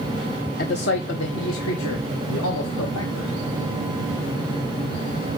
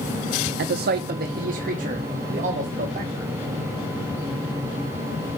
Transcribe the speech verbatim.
at the sight of the hideous creature, he almost fell backward.